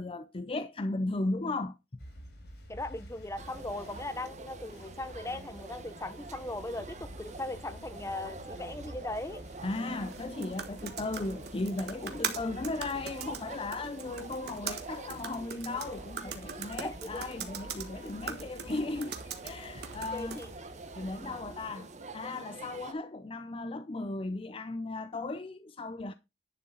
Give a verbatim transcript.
từ ghép thành bình thường đúng không? Cái đoạn bình thường thì là xong rồi, có nghĩa là đang từ trang giấy đen thành một trang giấy trắng thì xong rồi, bây giờ tiếp tục từ trang giấy trắng thành uh, chị vẽ cái gì đấy. À, thế thì phải từ từ, chị vẽ cũng từ từ nó mới ra em, không phải là người cô ngồi cắt xong mà không lên đâu, cũng phải vẽ nét, đây, để chị vẽ từng nét cho em nghe. À, thì đến đâu rồi ta? À, là sau hết một năm lớp mười đi ăn tối sau giờ.